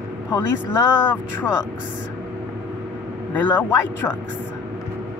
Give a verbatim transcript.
Police love trucks. They love white trucks.